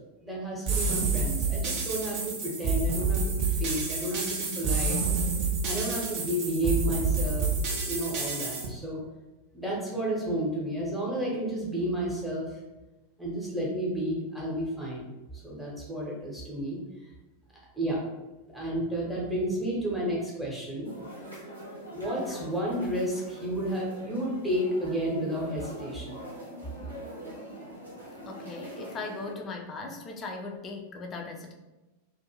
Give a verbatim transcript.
That has to be my friends. I just don't have to pretend. I don't have to be fake. I don't have to be polite. I don't have to be behave myself. You know all that. So that's what is home to me. As long as I can just be myself and just let me be, I'll be fine. So that's what it is to me. Yeah, and uh, that brings me to my next question. What's one risk you would have you would take again without hesitation? Okay, if I go to my past, which I would take without hesitation.